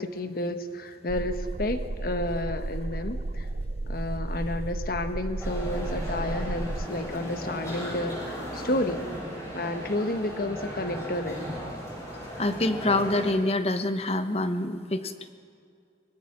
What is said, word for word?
city builds uh, respect uh, in them, uh, and understanding someone's attire helps like understanding their story, and clothing becomes a connector then. I feel proud that India doesn't have one fixed